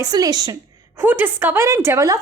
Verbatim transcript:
isolation, who discover and develop